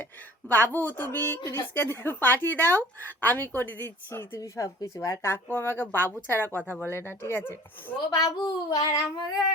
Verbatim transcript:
বাবু তুমি ক্রিসকে পাঠিয়ে দাও, আমি করে দিচ্ছি তুমি সবকিছু। আর কাকু আমাকে বাবু ছাড়া কথা বলে না, ঠিক আছে? ও বাবু আর আমাকে